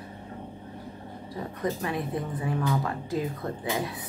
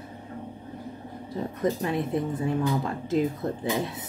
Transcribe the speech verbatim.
Don't clip many things anymore, but I do clip this.